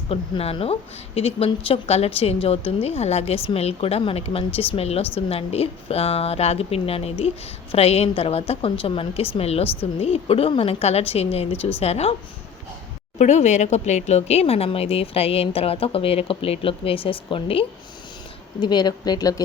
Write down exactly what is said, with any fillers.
వేసుకుంటున్నాను. ఇది కొంచెం కలర్ చేంజ్ అవుతుంది, అలాగే స్మెల్ కూడా మనకి మంచి స్మెల్ వస్తుందండి. రాగి పిండి అనేది ఫ్రై అయిన తర్వాత కొంచెం మనకి స్మెల్ వస్తుంది. ఇప్పుడు మన కలర్ చేంజ్ అయింది చూసారా. ఇప్పుడు వేరొక ప్లేట్లోకి మనం ఇది ఫ్రై అయిన తర్వాత ఒక వేరొక ప్లేట్లోకి వేసేసుకోండి. ఇది వేరొక ప్లేట్లోకి